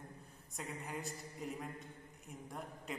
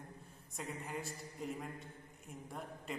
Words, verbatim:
second highest element in the table.